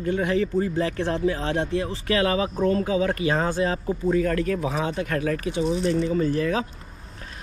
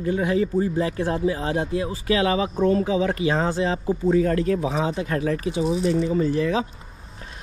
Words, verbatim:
Grill है ये पूरी ब्लैक के साथ में आ जाती है। उसके अलावा क्रोम का वर्क यहाँ से आपको पूरी गाड़ी के वहाँ तक हेडलाइट के चौकों से देखने को मिल जाएगा।